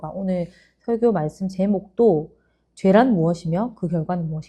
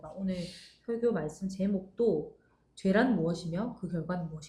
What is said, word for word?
오늘 설교 말씀 제목도 죄란 무엇이며 그 결과는 무엇인가?